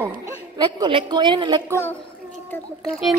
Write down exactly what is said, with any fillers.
Let go, let go, Aaron, let go.